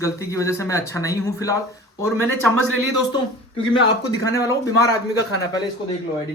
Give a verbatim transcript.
गलती की वजह से मैं अच्छा नहीं हूँ फिलहाल। और मैंने चम्मच ले ली दोस्तों, क्योंकि मैं आपको दिखाने वाला हूँ बीमार आदमी का खाना। पहले इसको देख लो।